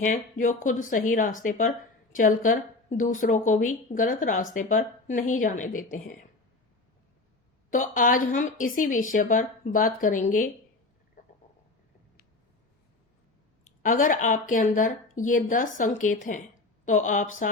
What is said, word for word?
हैं जो खुद सही रास्ते पर चलकर दूसरों को भी गलत रास्ते पर नहीं जाने देते हैं। तो आज हम इसी विषय पर बात करेंगे। अगर आपके अंदर ये दस संकेत हैं तो आप